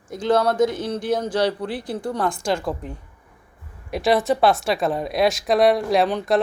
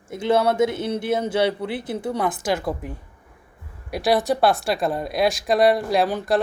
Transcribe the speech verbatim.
এগুলো আমাদের ইন্ডিয়ান জয়পুরি কিন্তু মাস্টার কপি। এটা হচ্ছে পাঁচটা colour, ash colour, lemon colour,